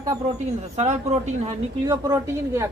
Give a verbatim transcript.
का प्रोटीन है, सरल प्रोटीन है, न्यूक्लियो प्रोटीन गया,